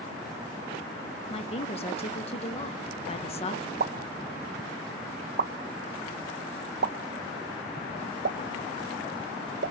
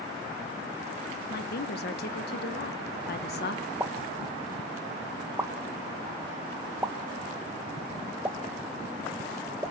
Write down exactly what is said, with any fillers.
My fingers are tickled to delight by the softness.